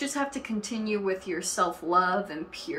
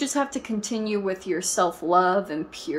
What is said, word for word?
just have to continue with your self-love and pure